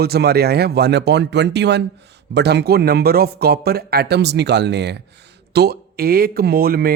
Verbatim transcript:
हमारे आए हैं one upon twenty one, but हमको नंबर ऑफ कॉपर एटम्स निकालने हैं। तो एक मोल में